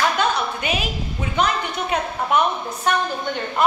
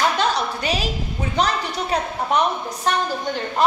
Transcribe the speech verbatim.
Abba, today we're going to talk about the sound of letter